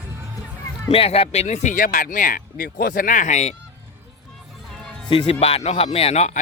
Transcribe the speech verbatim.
แม่ถ้าเป็นสี่จักบาทแม่เดี๋ยวโฆษณาให้สี่สิบบาทเนาะครับแม่เนาะ